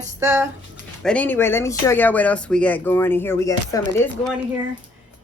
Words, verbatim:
stuff. But anyway, let me show y'all what else we got going in here. We got some of this going in here.